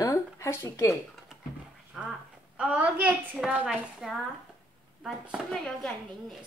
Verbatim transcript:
응? 할 수 있게. 아, 여기에 들어가 있어. 맞추면 여기 안 돼 있네.